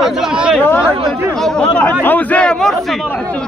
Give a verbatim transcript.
فوزية مرسي